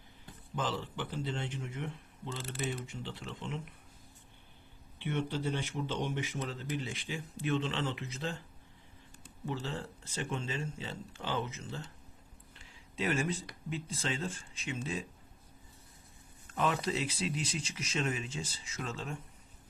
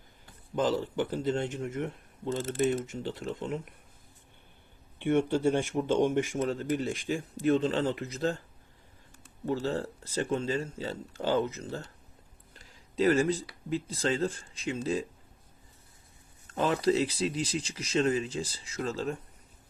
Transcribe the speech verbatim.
bağladık. Bakın direncin ucu. Burada B ucunda trafonun. Diyotla direnç burada on beş numarada birleşti. Diyodun anot ucu da burada sekonderin yani A ucunda. Devremiz bitti sayılır. Şimdi artı eksi D C çıkışları vereceğiz. Şuraları.